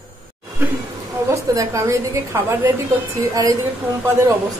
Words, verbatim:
অবস্থা দেখো, আমি এদিকে খাবার রেডি করছি আর এদিকে টুম্পাদের অবস্থা